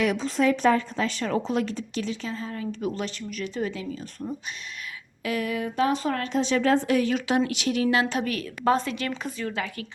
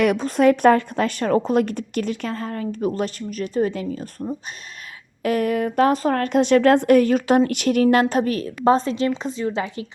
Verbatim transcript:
Eee, bu sebeple arkadaşlar okula gidip gelirken herhangi bir ulaşım ücreti ödemiyorsunuz. Eee, daha sonra arkadaşlar biraz, eee, yurtların içeriğinden tabii bahsedeceğim kız yurdu, erkek